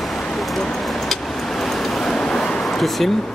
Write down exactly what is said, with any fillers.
Tu filmes ?